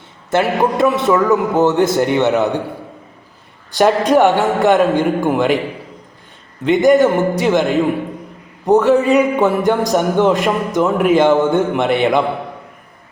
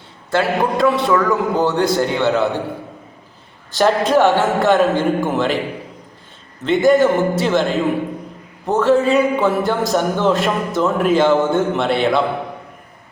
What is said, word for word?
தன் குற்றம் சொல்லும் போது சரி வராது. சற்று அகங்காரம் இருக்கும் வரை, விதேக முக்தி வரையும் புகழில் கொஞ்சம் சந்தோஷம் தோன்றியாவது மறையலாம்.